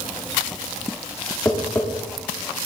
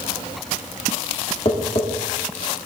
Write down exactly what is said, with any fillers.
(no speech)